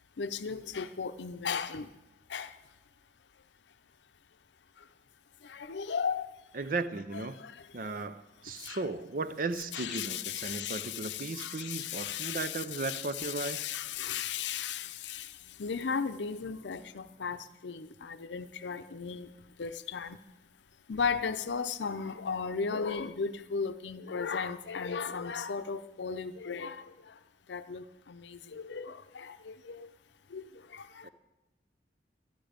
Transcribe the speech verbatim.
which looked super inviting. Exactly, you know. Uh, so, what else did you notice? Any particular pastries or food items that caught your eye? They had a decent selection of pastries. I didn't try any this time, but I saw some uh, really beautiful looking croissants and some sort of olive bread that looked amazing.